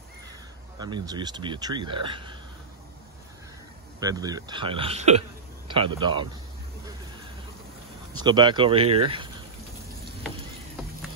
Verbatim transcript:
That means there used to be a tree there. We had to leave it tied up to tie the dog. Let's go back over here.